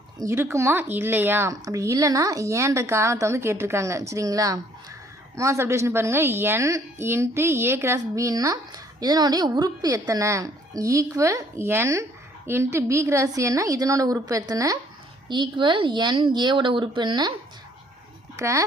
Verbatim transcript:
இருக்குமா இல்லையா, அப்படி இல்லைன்னா ஏன்ற காரணத்தை வந்து கேட்டிருக்காங்க. சரிங்களா, மூணாவது சப்டிவிஷன் பாருங்கள். என் இன்ட்டு ஏ கிராஸ் பின்னா இதனுடைய உறுப்பு எத்தனை equal n into B cross ஏன்னா இதனோட உறுப்பு எத்தனை ஈக்குவல் என் ஏவோட உறுப்பு என்ன கிராஸ்